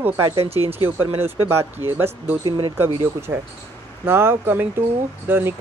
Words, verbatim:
वो pattern change के ऊपर मैंने उस पर बात की है। बस दो तीन मिनट का वीडियो कुछ है। Now coming to the